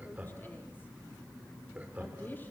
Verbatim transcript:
Addition.